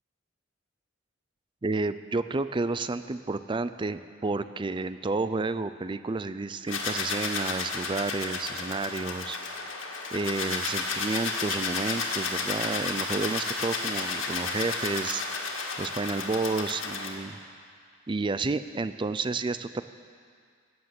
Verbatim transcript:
Eh, yo creo que es bastante importante porque en todo juego o películas hay distintas escenas, lugares, escenarios, eh, sentimientos o momentos, ¿verdad? En los juegos más que todo como con los jefes, los final boss y, y así. Entonces sí es total.